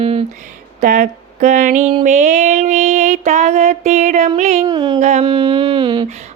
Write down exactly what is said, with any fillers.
தக்கனின் வேள்வியை தகர்த்திடும் லிங்கம்